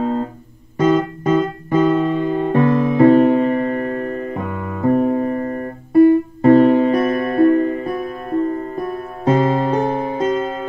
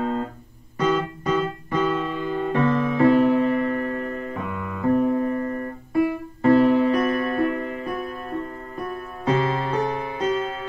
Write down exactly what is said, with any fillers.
(no speech)